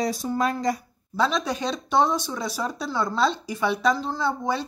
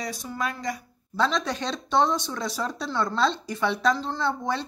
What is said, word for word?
Es un manga. Van a tejer todo su resorte normal y faltando una vuelta